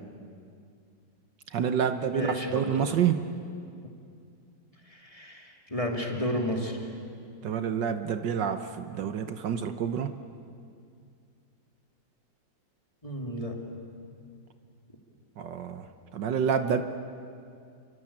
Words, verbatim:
هل اللاعب ده بيلعب في ماشي الدوري المصري؟ لا، مش في الدوري المصري. طب هل اللاعب ده بيلعب في الدوريات الخمسة الكبرى؟ مم، لا. اه طب هل اللاعب ده